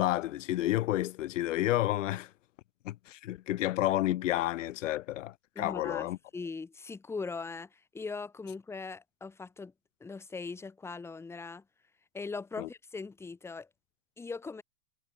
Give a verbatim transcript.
Infatti decido io questo, decido io come che ti approvano i piani, eccetera. Cavolo, Ma è un po' sì, sicuro, eh. Io comunque ho fatto lo stage qua a Londra e l'ho proprio sentito. Io come